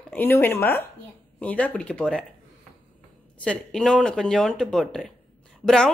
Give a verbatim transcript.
இன்னும் வேணுமா? நீ தான் குடிக்க போற. சரி, இன்னொன்று கொஞ்சோண்டு போட்டுரு. ப்ரௌன்